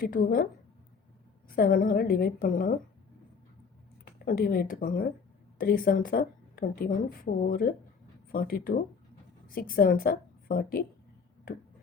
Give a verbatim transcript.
Fifty டூவை செவனால் divide பண்ணலாம். Twenty five எடுத்துக்கோங்க. Three seven sir twenty one, four forty two, six seven sir forty